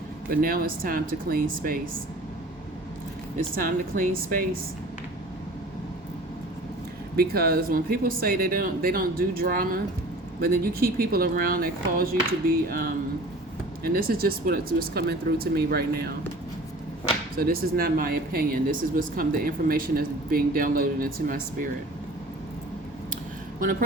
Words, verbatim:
But now it's time to clean space. It's time to clean space. Because when people say they don't they don't do drama, but then you keep people around that cause you to be, um, and this is just what it's, what's coming through to me right now. So this is not my opinion. This is what's come, the information that's being downloaded into my spirit. When a